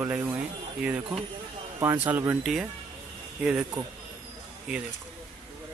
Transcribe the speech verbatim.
लगे हुए हैं। ये देखो पाँच साल वारंटी है। ये देखो ये देखो